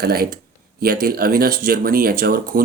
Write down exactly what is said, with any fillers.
दाखल आहेत. यातील अविनाश जर्मनी याच्यावर खून